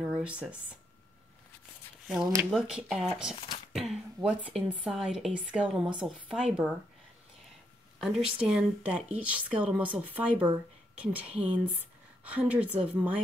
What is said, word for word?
neurosis. Now when we look at what's inside a skeletal muscle fiber, understand that each skeletal muscle fiber contains hundreds of myosin